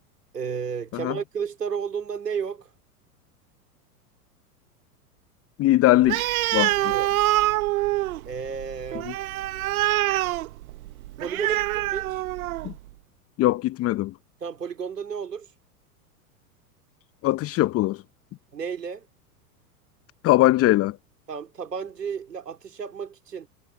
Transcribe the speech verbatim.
Ee, Kemal Aha. Kılıçdaroğlu'nda ne yok? Liderlik vasfı. Yok. Hı Ee, hı. Poligona gittin mi hiç? Yok, gitmedim. Tam poligonda ne olur? Atış yapılır. Neyle? Tabancayla. Tam tabancayla atış yapmak için